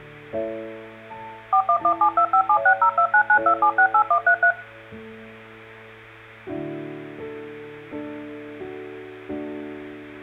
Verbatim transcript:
(no speech)